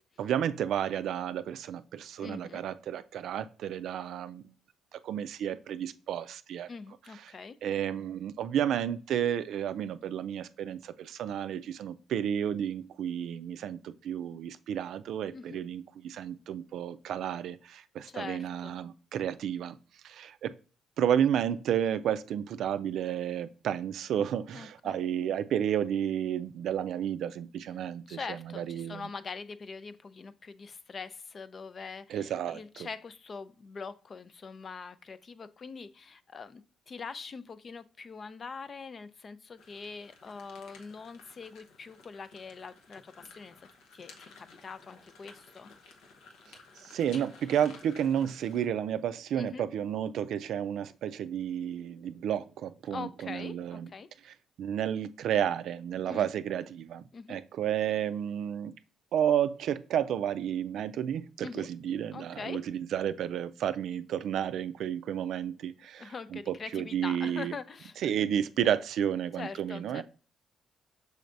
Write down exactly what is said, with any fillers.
Ovviamente varia da da persona a persona, da Mh-mh. carattere a carattere, da mhmm, da come si è predisposti, Mh, ecco. okay. Ehm, ovviamente, ehm, almeno per la mia esperienza personale, ci sono periodi in cui mi sento più ispirato e Mh-mh. periodi in cui sento un po' calare questa Certo. vena creativa. E probabilmente questo è imputabile, penso, Okay. ai ai periodi della mia vita semplicemente, cioè Certo, ci magari sono magari dei periodi un pochino più di stress dove il Esatto. c'è questo blocco, insomma, creativo e quindi, uhm, ti lasci un pochino più andare, nel senso che, uhm, non segui più quella che è la la tua passione, nel senso ti è ti è capitato anche questo? Sì, no, più che al più che non seguire la mia passione, Mh-mh. proprio noto che c'è una specie di di blocco appunto Okay, nel okay. nel creare, nella Mh. fase creativa. Mh-mh. Ecco, ehm, ho cercato vari metodi, per Mh-mh. così dire, da Okay. utilizzare per farmi tornare in quei in quei momenti un Okay, di po' più creatività. di sì, di ispirazione Certo, quantomeno, cer eh